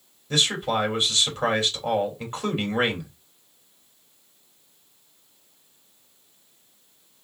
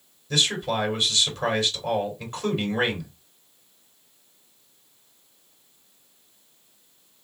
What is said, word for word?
This reply was a surprise to all, including Raymond.